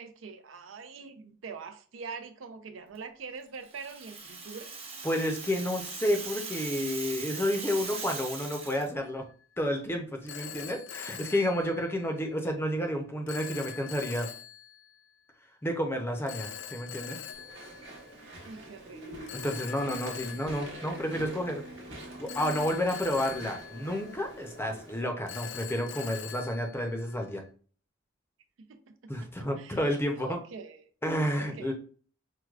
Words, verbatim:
el que, ay, te va a hastiar y como que ya no la quieres ver, pero ni en pintura. Pues es que no sé, porque eso dice uno cuando uno no puede hacerlo todo el tiempo, ¿sí me entiendes? Es que digamos, yo creo que no, lle- o sea, no llegaría a un punto en el que yo me cansaría de comer lasaña, ¿sí me entiendes? Mm, qué rico. Entonces, no, no, no, sí, no, no, no, prefiero escoger, ah, no volver a probarla, nunca estás loca, no, prefiero comer lasaña tres veces al día, todo, todo el Ok, tiempo. ok.